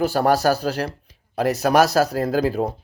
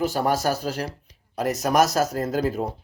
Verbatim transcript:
સમાસશાસ્ત્ર છે અને સમાસશાસ્ત્રની અંદર મિત્રો